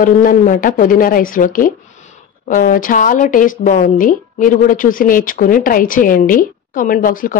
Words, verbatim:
ఉందన్నమాట పుదీనా రైస్ లోకి. చాలా టేస్ట్ బాగుంది. మీరు కూడా చూసి నేర్చుకుని ట్రై చేయండి. కామెంట్ బాక్స్ లో